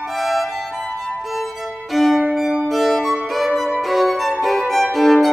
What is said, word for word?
(no speech)